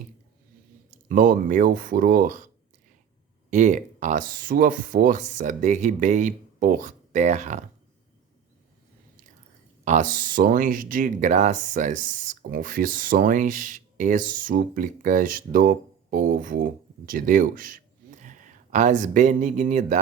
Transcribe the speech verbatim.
no meu furor, e a sua força derribei por terra. Ações de graças, confissões e súplicas do povo de Deus. As benignidades